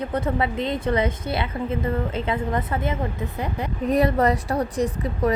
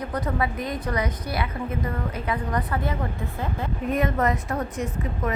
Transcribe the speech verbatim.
প্রথমবার দিয়েই চলে আসছি। এখন কিন্তু এই কাজগুলো সাদিয়া করতেছে। রিয়েল বয়সটা হচ্ছে স্কিপ করে